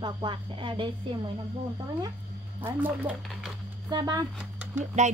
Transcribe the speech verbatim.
và quạt sẽ a đê xê mười lăm vôn các bác nhé. Đấy, một bộ da ban đầy